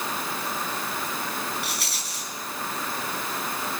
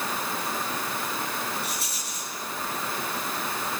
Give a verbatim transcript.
(no speech)